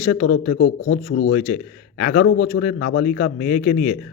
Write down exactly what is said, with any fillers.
পুলিশের তরফ থেকেও খোঁজ শুরু হয়েছে। এগারো বছরের নাবালিকা মেয়েকে নিয়ে